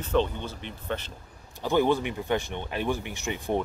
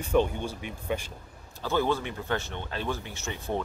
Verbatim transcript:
He felt he wasn't being professional. I thought he wasn't being professional and he wasn't being straightforward.